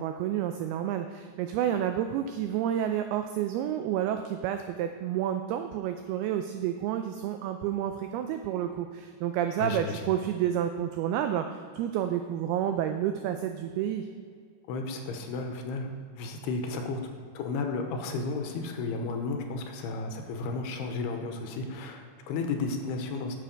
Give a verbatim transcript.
inconnus, hein, c'est normal. Mais tu vois, il y en a beaucoup qui vont y aller hors saison ou alors qui passent peut-être moins de temps pour explorer aussi des coins qui sont un peu moins fréquentés pour le coup. Donc comme ça, Ouais, bah, tu j'imagine. profites des incontournables tout en découvrant bah, une autre facette du pays. Ouais, puis c'est pas si mal au final. Visiter les circuits tournables hors saison aussi, parce qu'il y a moins de monde, je pense que ça, ça peut vraiment changer l'ambiance aussi. Tu connais des destinations dans ce